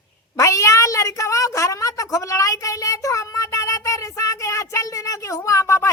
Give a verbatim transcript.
भैया लड़कवा घर में तो खूब लड़ाई कैले तो अम्मा दादा ते रिसा के यहाँ चल देना कि हुआ बाबा